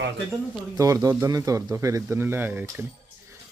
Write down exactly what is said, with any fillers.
ਕਿੱਧਰ ਨੂੰ ਤੋਰੀ ਤੋੜ ਦੋ, ਉਧਰ ਨੂੰ ਤੋੜ ਦੋ, ਫਿਰ ਇੱਧਰ ਨੂੰ ਲੈ ਆਇਓ ਇੱਕ ਨਹੀਂ